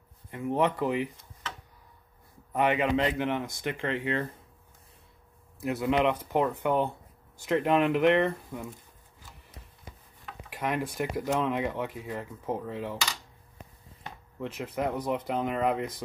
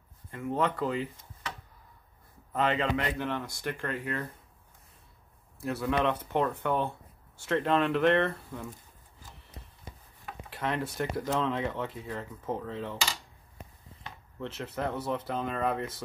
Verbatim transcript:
And luckily, I got a magnet on a stick right here. As the nut off the port fell straight down into there, then kind of sticked it down, and I got lucky here. I can pull it right out. Which, if that was left down there, obviously